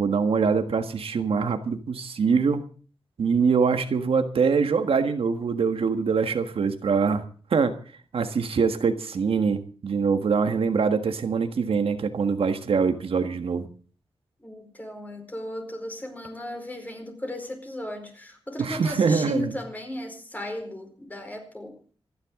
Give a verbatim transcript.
Vou dar uma olhada para assistir o mais rápido possível. E eu acho que eu vou até jogar de novo o o jogo do The Last of Us para assistir as cutscenes de novo, dar uma relembrada até semana que vem, né? Que é quando vai estrear o episódio de novo. Então, eu tô toda semana vivendo por esse episódio. Outra que eu tô assistindo também é Silo, da Apple.